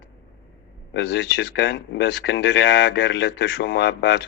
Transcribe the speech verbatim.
በዚህች ቀን በእስክንድርያ ሀገር ለተሾሙ አባቱ